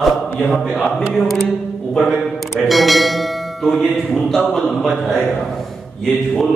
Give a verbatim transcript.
अब यहाँ पे आदमी भी होंगे, ऊपर में बैठे होंगे, तो ये झूलता हुआ लंबा जाएगा, ये झोल